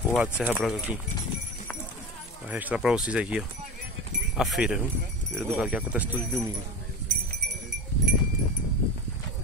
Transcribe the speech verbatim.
O lado de Serra Branca aqui. Vou registrar pra vocês aqui, ó. A feira, viu? Feira do Gado que acontece todo domingo.